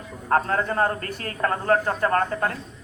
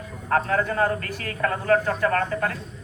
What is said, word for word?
আপনারা যেন আরো বেশি এই খেলাধুলার চর্চা বাড়াতে পারেন।